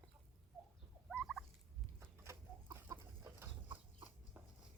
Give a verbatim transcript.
(no speech)